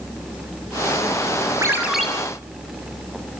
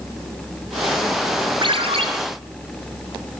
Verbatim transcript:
(no speech)